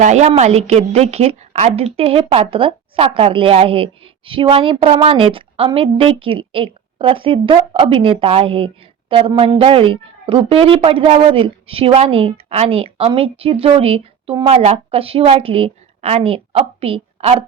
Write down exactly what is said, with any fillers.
या मालिकेत देखील आदित्य हे पात्र साकारले आहे। शिवानीप्रमाणेच अमित देखील एक प्रसिद्ध अभिनेता आहे। तर मंडळी, रुपेरी पडद्यावरील शिवानी आणि अमितची जोडी तुम्हाला कशी वाटली आणि अप्पी